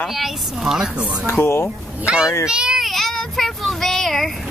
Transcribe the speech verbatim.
Hanukkah lights. Cool. I'm a berry. I'm a purple bear.